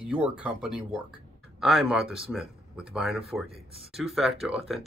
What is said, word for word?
your company work. I'm Arthur Smith with Viner Four Gates, two-factor authentic